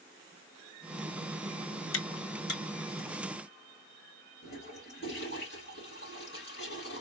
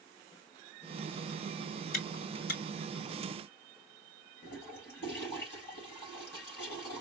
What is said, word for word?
(no speech)